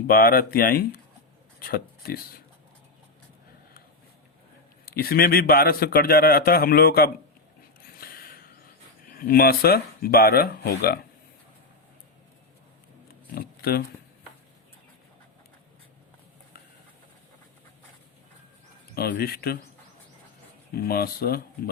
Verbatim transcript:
बारह तिहाई छत्तीस, इसमें भी बारह से कट जा रहा है, अतः हम लोगों का मस बारह होगा। तो अभिष्ट मस